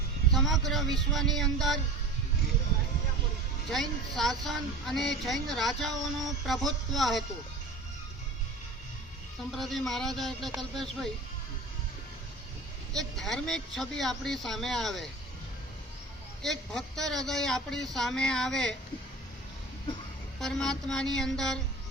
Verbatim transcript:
સમગ્ર વિશ્વની અંદર જૈન શાસન અને જૈન રાજાઓનું પ્રભુત્વ હતું. સંપ્રતિ મહારાજા એટલે કલ્પેશભાઈ એક ધાર્મિક છબી આપણી સામે આવે, એક ભક્ત હૃદય આપણી સામે આવે, પરમાત્માની અંદર